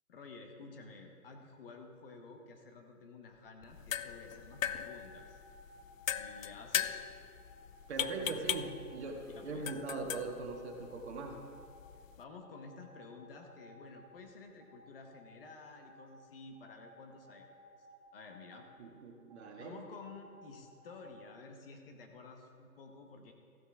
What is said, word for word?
Roger, escúchame, hay que jugar un juego que hace rato tengo unas ganas, que es sobre hacernos preguntas. ¿Y le haces? Perfecto, sí. Yo, Ya yo he pues, encantado de poder conocerte un poco más. vamos con estas preguntas que, bueno, pueden ser entre cultura general y cosas así para ver cuánto sabemos. A ver, mira, Dale. vamos con historia, a ver si es que te acuerdas un poco, porque